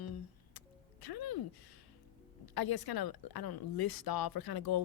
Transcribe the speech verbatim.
kind of, I guess, kind of, I don't list off or kind of go